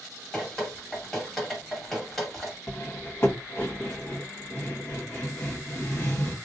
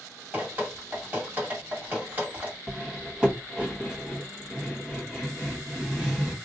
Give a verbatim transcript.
(no speech)